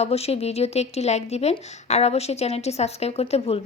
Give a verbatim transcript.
অবশ্যই ভিডিওতে একটি লাইক দিবেন আর অবশ্যই চ্যানেলটি সাবস্ক্রাইব করতে ভুলবেন